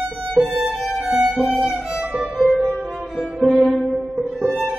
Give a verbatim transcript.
(no speech)